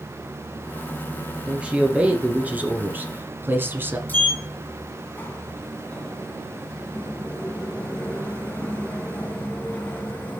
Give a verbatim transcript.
If she obeyed the witch's orders, placed herself